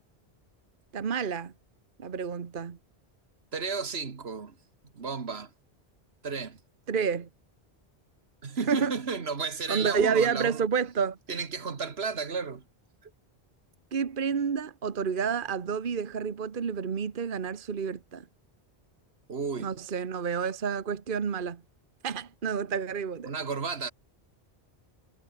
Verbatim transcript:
Está mala la pregunta. ¿Tres o cinco? Bomba. Tres. Tres. No puede ser en la Cuando ya uno, había la uno. presupuesto. Tienen que juntar plata, claro. ¿Qué prenda otorgada a Dobby de Harry Potter le permite ganar su libertad? Uy, No sé, no veo esa cuestión mala. No me gusta Harry Potter. una corbata.